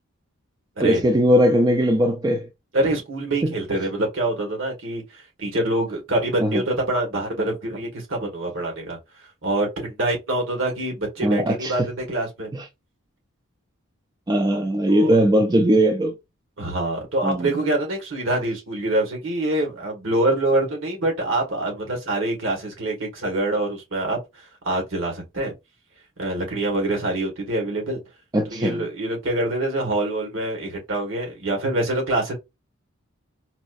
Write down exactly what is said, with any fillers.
तो अरे स्केटिंग वगैरह करने के लिए बर्फ पे? अरे स्कूल में ही खेलते थे। मतलब क्या होता था ना कि टीचर लोग का भी मन नहीं हाँ होता था पढ़ा, बाहर बर्फ गिर रही है किसका मन होगा पढ़ाने का। और ठंडा इतना होता था कि बच्चे हाँ, बैठे नहीं अच्छा। पाते थे क्लास में। हाँ हाँ हाँ, तो ये तो है, बर्फ जब गिरेगा तो। हाँ, तो अपने को हम्म। क्या था ना, एक सुविधा थी स्कूल की तरफ से कि ये ब्लोअर ब्लोअर तो नहीं, बट आप आप मतलब सारे क्लासेस के लिए एक एक सगड़, और उसमें आप आग जला सकते हैं। लकड़ियां वगैरह सारी होती थी अवेलेबल। तो ये अच्छा। लो- ये लोग क्या करते थे, जैसे हॉल वॉल में इकट्ठा हो गए, या फिर वैसे तो क्लासेस